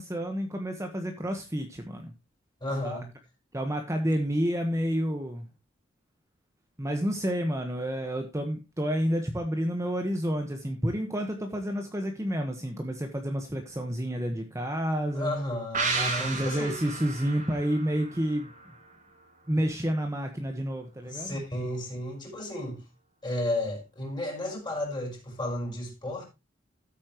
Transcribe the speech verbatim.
pensando em começar a fazer crossfit, mano. Aham. Saca? Que é uma academia meio. Mas não sei, mano. é, Eu tô, tô ainda, tipo, abrindo meu horizonte, assim. Por enquanto eu tô fazendo as coisas aqui mesmo, assim. Comecei a fazer umas flexãozinhas dentro de casa, Aham, aham. uns Eu sou. exercíciozinhos pra ir meio que mexer na máquina de novo, tá ligado? Sim, sim. Tipo assim, é, ne- nessa parada, tipo, falando de esporte.